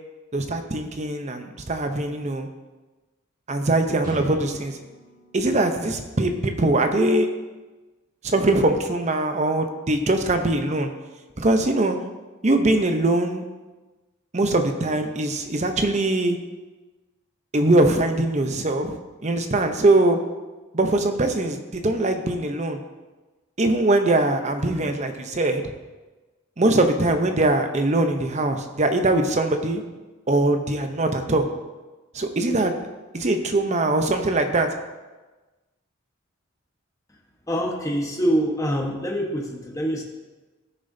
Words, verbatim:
they'll start thinking and start having, you know, anxiety and all of those things. Is it that these pe- people, are they suffering from trauma or they just can't be alone? Because, you know, you being alone most of the time is, is actually a way of finding yourself. You understand? So, but for some persons, they don't like being alone. Even when they are ambivalent, like you said, most of the time when they are alone in the house, they are either with somebody or they are not at all. So is it that is it a trauma or something like that? Okay, so um, let me put it. Let me